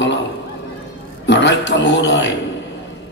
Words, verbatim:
Tolong mereka mengudai